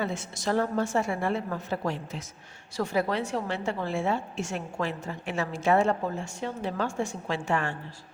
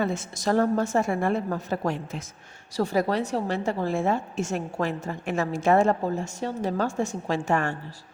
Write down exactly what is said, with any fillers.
Son las masas renales más frecuentes. Su frecuencia aumenta con la edad y se encuentran en la mitad de la población de más de cincuenta años.